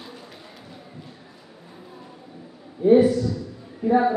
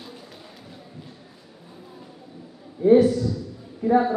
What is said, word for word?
Is tidak